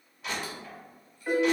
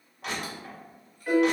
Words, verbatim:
(no speech)